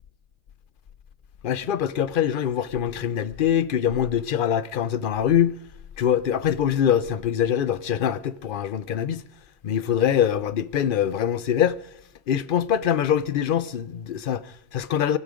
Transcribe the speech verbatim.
Bah, je sais pas, parce qu'après, les gens ils vont voir qu'il y a moins de criminalité, qu'il y a moins de tirs à la quarante-sept dans la rue. Tu vois, t'es- après, t'es pas obligé de. C'est un peu exagéré de leur tirer dans la tête pour un joint de cannabis, mais il faudrait euh, avoir des peines euh, vraiment sévères. Et je pense pas que la majorité des gens, se- ça, ça scandaliserait